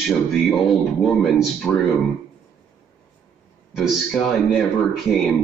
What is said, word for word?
of the old woman's broom. The sky never came